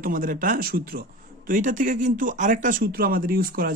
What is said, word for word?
তোমাদের একটা সূত্র। তো এটা থেকে কিন্তু আরেকটা সূত্র আমাদের ইউজ করা